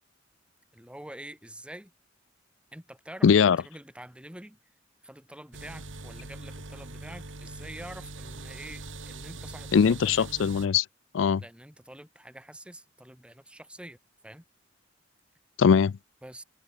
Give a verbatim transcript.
اللي هو ايه ازاي انت بتعرف دلوقتي بيعرف. الراجل بتاع الدليفري خد الطلب بتاعك ولا جاب لك الطلب بتاعك؟ ازاي يعرف ان ايه ان انت صاحب ان انت الطلب ده؟ الشخص المناسب. اه لان انت طالب حاجه حساسه، طالب بيانات الشخصيه، فاهم؟ تمام. بس